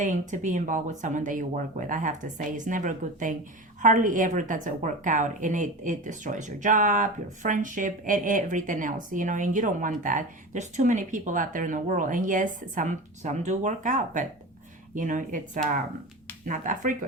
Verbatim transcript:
thing to be involved with someone that you work with. I have to say, it's never a good thing. Hardly ever does it work out, and it, it destroys your job, your friendship, and everything else, you know, and you don't want that. There's too many people out there in the world, and yes, some some do work out, but, you know, it's um not that frequent.